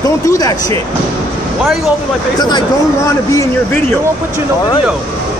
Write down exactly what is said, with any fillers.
Don't do that shit. Why are you holding my face? Because I don't want to be in your video. I won't put you in the video. Right.